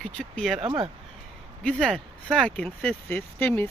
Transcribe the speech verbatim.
Küçük bir yer ama güzel, sakin, sessiz, temiz.